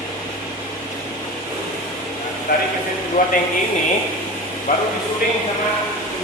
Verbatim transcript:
Dari keset dua tangki ini baru disuling sama